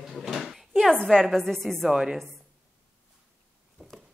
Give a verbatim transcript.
E as verbas decisórias?